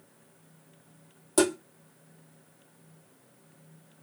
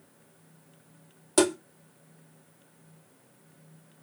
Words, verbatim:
(no speech)